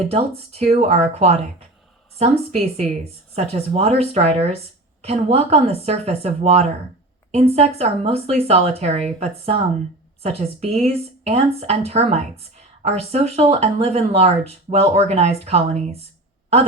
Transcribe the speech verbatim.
Adults too are aquatic. Some species, such as water striders, can walk on the surface of water. Insects are mostly solitary, but some, such as bees, ants, and termites, are social and live in large, well-organized colonies.